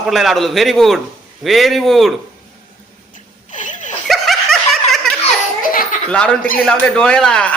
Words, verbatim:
पडलाय लाडूला. Very good very good. लाडून टिकली लावले डोळ्याला.